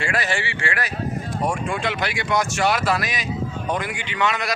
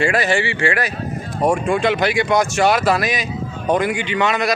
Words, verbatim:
भेड़ा हैवी भेड़ा है और टोटल भाई के पास चार दाने हैं और इनकी डिमांड में